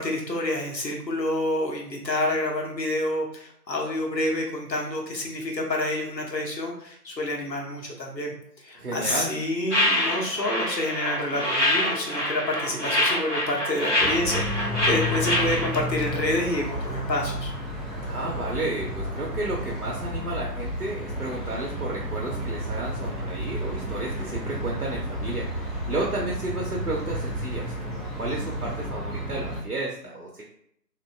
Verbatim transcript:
historias en círculo, invitar a grabar un video audio breve contando qué significa para ellos una tradición, suele animar mucho también. Genial. Así no solo se generan relatos vivos, sino que la participación se vuelve parte de la experiencia, que después se puede compartir en redes y en otros espacios. Ah, vale, pues creo que lo que más anima a la gente es preguntarles por recuerdos que les hagan sonreír o historias que siempre cuentan en familia. Luego también sirve hacer preguntas sencillas, ¿cuál es su parte favorita de la fiesta?